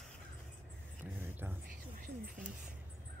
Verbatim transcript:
Look at that. She's washing her face.